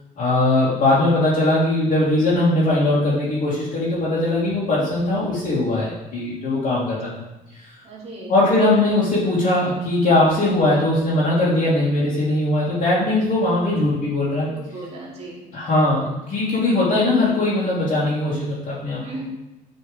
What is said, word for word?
अ, बाद में पता चला कि जब रीज़न हमने फाइंड आउट करने की कोशिश करी तो पता चला कि वो पर्सन था उससे हुआ है कि जो वो काम करता था। अरे! और फिर हमने उससे पूछा कि क्या आपसे हुआ है? तो उसने मना कर दिया नहीं मेरे से नहीं हुआ है, तो दैट मीन्स वो वहाँ पे झूठ भी बोल रहा है। झूठ बोल रहा है, जी। हाँ, कि क्योंकि होता है ना हर कोई मतलब बचाने की कोशिश करता है अपने आप को।